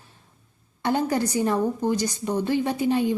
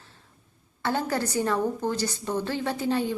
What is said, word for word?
ಅಲಂಕರಿಸಿ ನಾವು ಪೂಜಿಸಬಹುದು. ಇವತ್ತಿನ ಈ